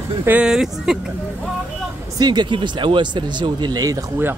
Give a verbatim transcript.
سين كيفاش العواش الجو ديال العيد اخويا؟